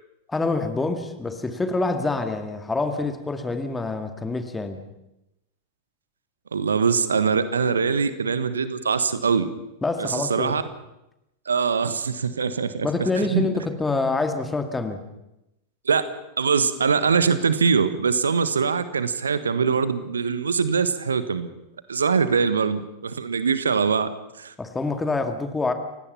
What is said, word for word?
انا ما بحبهمش، بس الفكره الواحد زعل يعني، حرام فرقه كوره شبه دي ما, ما تكملش يعني. والله بص، انا انا ريالي ريال مدريد متعصب قوي. بس بس خلاص كده. الصراحه اه ما تقنعنيش ان انت كنت عايز برشلونه تكمل. لا بص، انا انا شفتين فيهم، بس هم الصراحه كان يستحقوا يكملوا برضه الموسم ده، يستحقوا يكملوا. الصراحه الريال برضه ما نكذبش على بعض. اصل هم كده هياخدوكوا